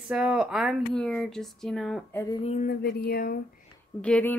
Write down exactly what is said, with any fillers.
So I'm here just, you know, editing the video, getting